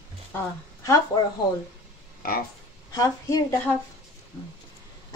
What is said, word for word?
Uh, half or whole? Half. Half here, the half.